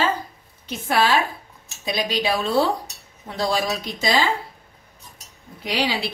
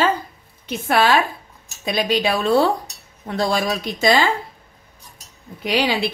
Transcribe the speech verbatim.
kisar terlebih dahulu untuk wal-wal kita. Okey, nanti